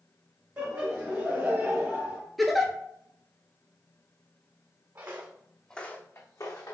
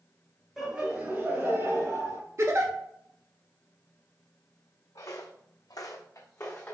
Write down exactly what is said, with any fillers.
(no speech)